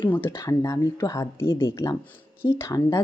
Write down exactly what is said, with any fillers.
মতো ঠান্ডা। আমি একটু হাত দিয়ে দেখলাম, কি ঠান্ডা